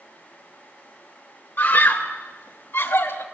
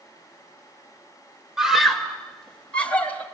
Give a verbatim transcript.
(no speech)